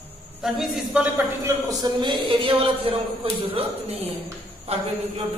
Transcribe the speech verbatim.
That means इस वाले particular question में एरिया वाला थ्योरम की कोई जरूरत नहीं है। परपेंडिकुलर